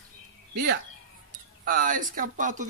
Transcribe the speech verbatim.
Via! Ah, escapado.